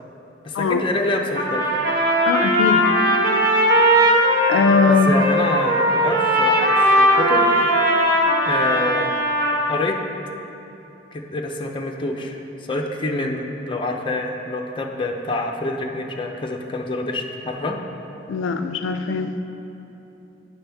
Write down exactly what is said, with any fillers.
بس اكيد اه هناك لها موسيقى مختلفة. اه اكيد. بس آه يعني انا ما جربتش بصراحة، بس الكتب آه قريت كت... بس ما كملتوش، بس قريت كتير منه لو عارفاه، اللي هو كتاب بتاع فريدريك نيتشه كذا كام زرادشت، عارفه؟ لا مش عارفين.